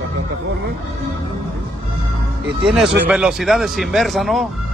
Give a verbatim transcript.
La plataforma. Y tiene sus velocidades inversas, ¿no?